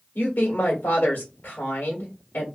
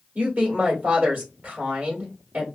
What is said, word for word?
You beat my father's kind and